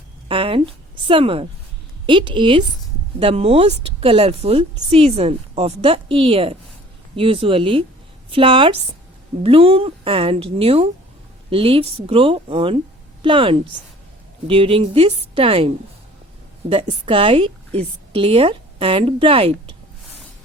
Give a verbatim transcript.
and summer. It is the most colorful season of the year. Usually, flowers bloom and new leaves grow on plants. During this time, the sky is clear and bright.